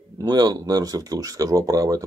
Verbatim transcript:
Ну, я, наверное, все-таки лучше скажу, а право это